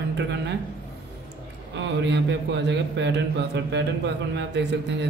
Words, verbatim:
Enter करना है और यहाँ पे आपको आ जाएगा पैटर्न पासवर्ड। पैटर्न पासवर्ड में आप देख सकते हैं